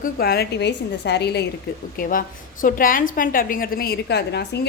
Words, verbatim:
Quality wise இந்த சாரியில் இருக்குது. ஓகேவா? ஸோ டிரான்ஸ்பரண்ட் அப்படிங்கிறதுமே இருக்காது. நான் சிங்கிள்